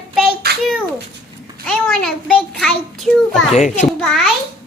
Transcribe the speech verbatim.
bake too. I want a big kite too, but okay. Can you buy?